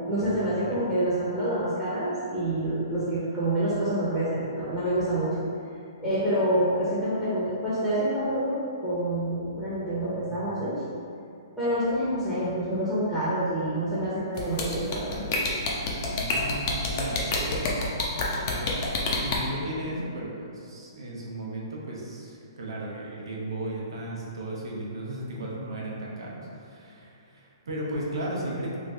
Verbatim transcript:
No sé, se me hacen como que de las culturas las más caras y los que como menos cosas ofrecen. No, no me gusta mucho. Eh, pero recientemente compré, pues de vez en cuando juego con una Nintendo que estaba en Switch. Pero es que, no sé, los juegos son caros y no se me hace tan llamativo, la verdad. Sí, no tiene eso, pero pues en su momento, pues claro, el Game Boy Advance y todo eso y el Nintendo sesenta y cuatro no eran tan caros. Pero pues claro, siempre